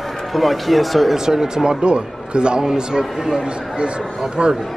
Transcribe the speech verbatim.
put my key insert inserted into my door because I own this whole, you know, this, this apartment.